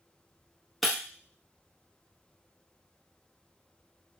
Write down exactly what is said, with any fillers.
(no speech)